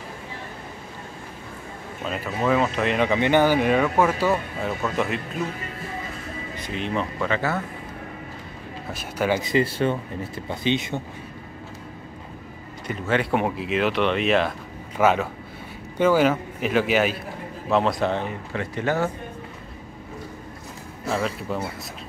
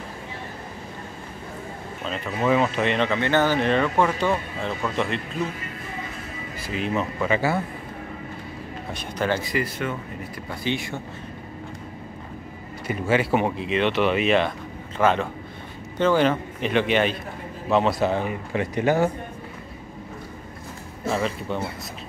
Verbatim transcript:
Bueno, esto como vemos todavía no cambia nada en el aeropuerto. Aeropuertos V I P Club. Seguimos por acá. Allá está el acceso en este pasillo. Este lugar es como que quedó todavía raro. Pero bueno, es lo que hay. Vamos a ir por este lado. A ver qué podemos hacer.